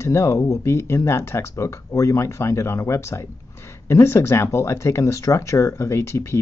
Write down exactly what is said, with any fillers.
to know will be in that textbook, or you might find it on a website. In this example, I've taken the structure of A T P